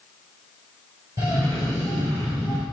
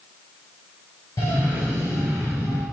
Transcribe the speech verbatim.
(no speech)